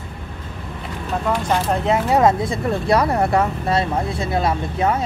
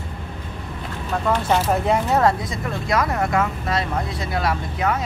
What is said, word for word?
Bà con xài thời gian nhớ làm vi sinh cái lược gió này bà con. Đây mở vi sinh ra làm lược gió nha.